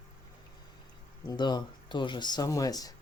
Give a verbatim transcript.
Да, тоже самець.